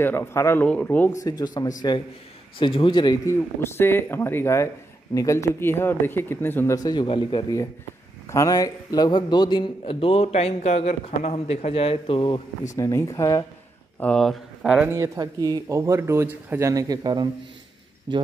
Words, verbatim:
अफारा रोग से जो समस्या से जूझ रही थी उससे हमारी गाय निकल चुकी है और देखिए कितने सुंदर से जुगाली कर रही है। खाना लगभग दो दिन दो टाइम का अगर खाना हम देखा जाए तो इसने नहीं खाया और कारण ये था कि ओवरडोज खा जाने के कारण